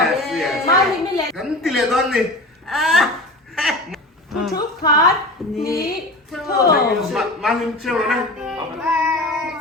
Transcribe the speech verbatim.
Gantiyle anne. Çocuk kart ni to. Malim çevre.